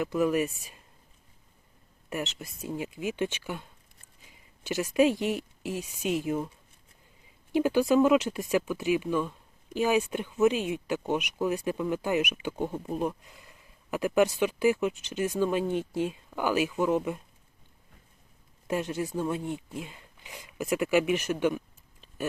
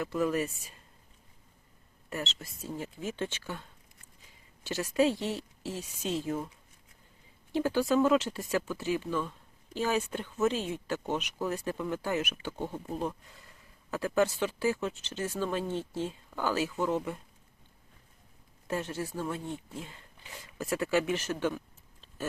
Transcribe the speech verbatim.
Плелись теж осіння квіточка. Через те їй і сію. Нібито заморочитися потрібно. І айстри хворіють також. Колись не пам'ятаю, щоб такого було. А тепер сорти хоч різноманітні, але і хвороби теж різноманітні. Оця така більше до